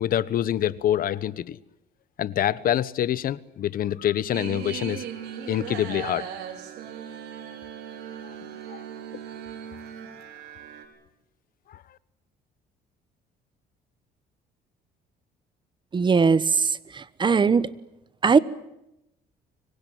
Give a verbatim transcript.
without losing their core identity. And that balanced tradition between the tradition and innovation is incredibly hard. Yes, and I